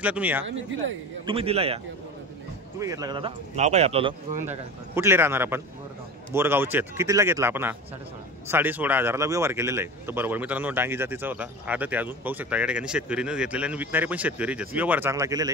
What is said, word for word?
तुम्ही या तुम्ही दिला या तुम्ही घेतला का दादा? नाव काय आपलं? गोविंदा गायकवाड. कुठले राहणार आपण? बोरगाव. बोरगावचे. कितीला घेतला आपण हा? साडेसोळा साडे सोळा हजाराला व्यवहार केलेला आहे. तर बरोबर मित्रांनो, डांगी जातीचा होता, आदत आहे अजून. पाहू शकता या ठिकाणी शेतकरीने घेतलेला आणि विकणारे पण शेतकरीच. व्यवहार चांगला केलेला आहे.